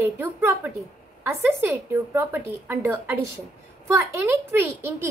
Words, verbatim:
Associative property. Associative property under addition. For any three integers